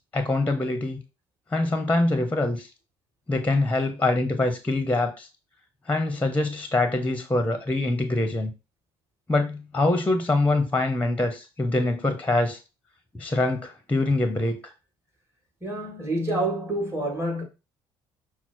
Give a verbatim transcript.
accountability, and sometimes referrals. They can help identify skill gaps and suggest strategies for uh, reintegration. But how should someone find mentors if their network has shrunk during a break? Yeah, reach out to former